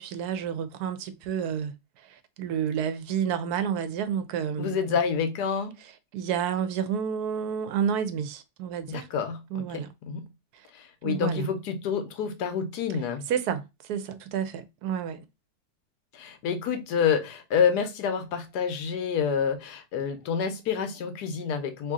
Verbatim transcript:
Puis là, je reprends un petit peu, heu, le la vie normale, on va dire, donc hem Vous êtes arrivés quand? il y a environ un an et demi, on va dire. D'accord, OK. Voilà. Mmh mh. Oui, donc il Voilà. faut que tu trou trouves ta routine. C'est ça, c'est ça, tout à fait. Ouais, ouais. Beh, écoute, heu heu, merci d'avoir partagé, heu heu, ton inspiration cuisine avec moi.